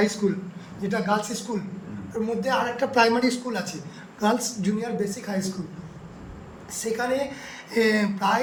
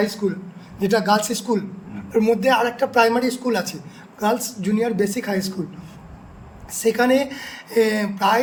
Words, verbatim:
High school যেটা girls school, এর মধ্যে আর একটা প্রাইমারি স্কুল আছে, girls junior basic high school. সেখানে প্রায়